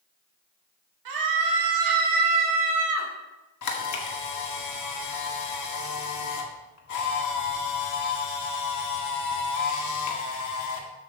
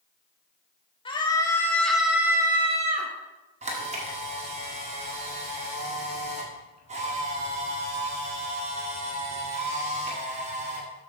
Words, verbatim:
(no speech)